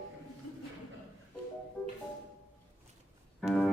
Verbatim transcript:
(no speech)